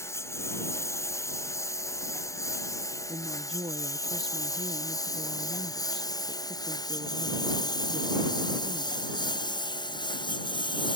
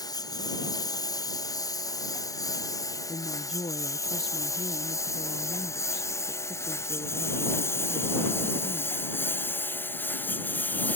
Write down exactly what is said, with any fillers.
In my joy, I thrust my hand into the right angles, but quickly drew it out with my hand.